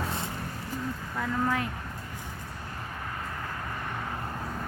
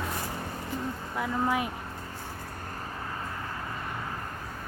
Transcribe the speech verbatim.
Paano may